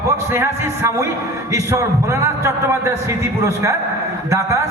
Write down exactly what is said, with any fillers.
স্নেহাশিস সাময়িক ঈশ্বর ভোলানাথ চট্টোপাধ্যায় স্মৃতি পুরস্কার দাতা